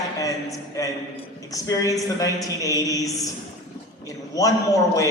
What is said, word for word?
and, and experience the nineteen eighties in one more way.